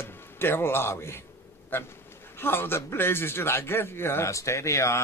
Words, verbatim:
devil are we? And how the blazes did I get here? Now, steady on.